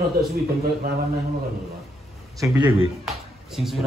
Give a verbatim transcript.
Untuk suwi ben koyo perawanan ngono kan lho. Sing piye kuwi? Sing